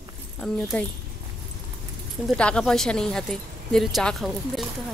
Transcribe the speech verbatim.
আমিও তাই, কিন্তু টাকা পয়সা নেই হাতে, যেহেতু চা খাবো বেরোতে হয়।